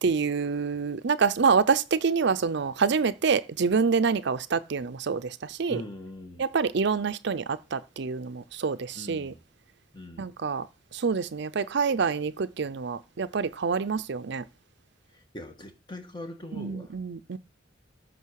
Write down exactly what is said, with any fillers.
ていう、なんかまあ私的にはその初めて自分で何かをしたっていうのもそうでしたうし、んやっぱりいろんな人に会ったっていうのもそうですうんし、うんなんかそうですね、やっぱり海外に行くっていうのはやっぱり変わりますよね。いや絶対変わるとう思うわ。んうんうん